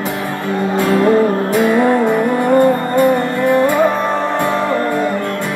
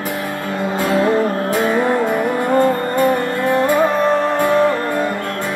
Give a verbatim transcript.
(no speech)